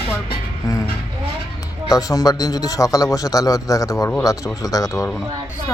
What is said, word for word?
হুম তাও সোমবার দিন যদি সকালে বসে তাহলে হয়তো দেখাতে পারবো, রাত্রে বসলে দেখাতে পারবো না।